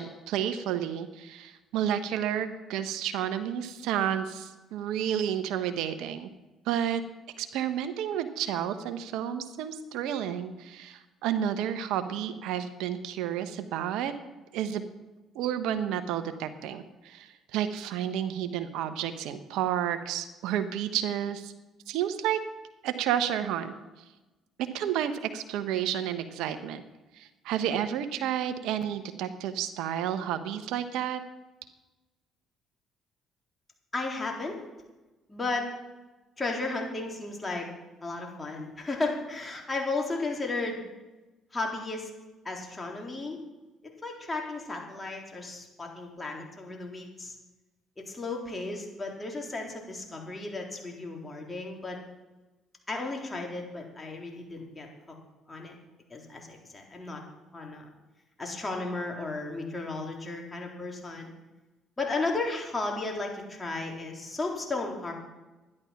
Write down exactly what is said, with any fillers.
playfully. Molecular gastronomy sounds really intimidating, but experimenting with gels and foams seems thrilling. Another hobby I've been curious about is the urban metal detecting, like finding hidden objects in parks or beaches. Seems like a treasure hunt. It combines exploration and excitement. Have you ever tried any detective style hobbies like that? I haven't, but treasure hunting seems like a lot of fun. I've also considered hobbyist astronomy. It's like tracking satellites or spotting planets over the weeks. It's slow paced, but there's a sense of discovery that's really rewarding. But I only tried it, but I really didn't get hooked on it because, as I've said, I'm not on a astronomer or meteorologist kind of person. But another hobby I'd like to try is soapstone carving.